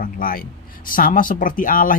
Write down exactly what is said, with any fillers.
orang lain. Sama seperti Allah